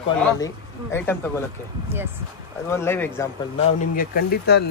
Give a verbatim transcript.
ಕಾಲ್ ಅಲ್ಲಿ ಐಟಮ್ ತಗೊಳಕ್ಕೆ. ಅದು ಒಂದು ಲೈವ್ ಎಕ್ಸಾಂಪಲ್. ನಾವು ನಿಮ್ಗೆ ಖಂಡಿತ